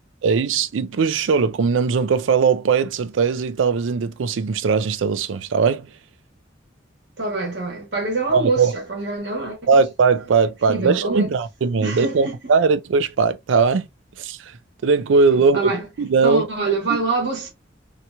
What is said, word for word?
É isso. E depois, olha, combinamos um café lá ao pé, de certeza, e talvez ainda te consiga mostrar as instalações, está bem? Tá bem, tá bem. Pagas é o Olha, almoço, já olha, que vamos ganhar pago, mais. pago, pago, pago. Deixa-me Eventualmente. entrar primeiro, deixa-me entrar e depois pago, está bem? Tranquilo, Tá bem. Então, gratidão. olha, vai lá, boa